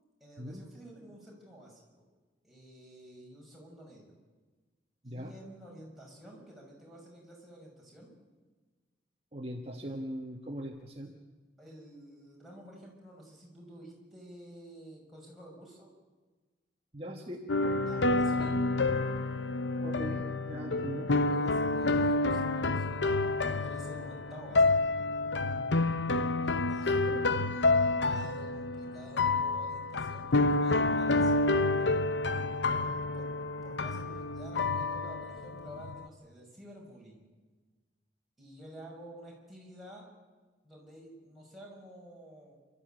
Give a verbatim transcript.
En educación Ujú. física tengo un séptimo básico eh, y un segundo medio. Y ¿Ya? en orientación, que también tengo que hacer mi clase de orientación, Orientación, ¿cómo orientación? el ramo, por ejemplo, no sé si tú tuviste consejo de curso. ¿Ya? Sí. Ya, eso mismo. Ok, ya entiendo. Tengo que hacer mi consejo de curso en tercero y octavo básico. Y puta, complicado, complicado orientación porque me dan una clase por, por, por clase curricular. A mí me toca, por ejemplo, hablar de, no sé, del ciberbullying. Y yo le hago una actividad donde no sea como